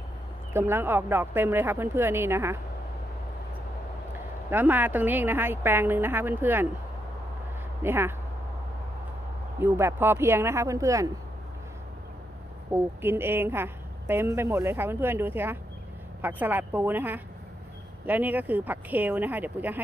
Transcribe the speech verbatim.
กำลังออกดอกเต็มเลยค่ะเพื่อนๆนี่นะคะแล้วมาตรงนี้อีกนะคะอีกแปลงหนึ่งนะคะเพื่อนๆนี่ค่ะอยู่แบบพอเพียงนะคะเพื่อนๆปลูกกินเองค่ะเต็มไปหมดเลยค่ะเพื่อนๆดูสิคะผักสลัดปูนะคะแล้วนี่ก็คือผักเคลนะคะเดี๋ยวปูจะให้